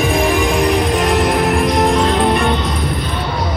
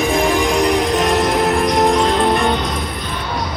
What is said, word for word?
(no speech)